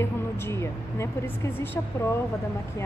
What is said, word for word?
erro no dia, né? Por isso que existe a prova da maquiagem.